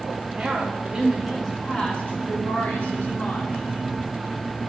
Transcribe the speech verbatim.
Terra, the indigents passed through Marius' mind.